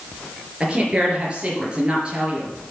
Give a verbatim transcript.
I can't bear to have secrets and not tell you.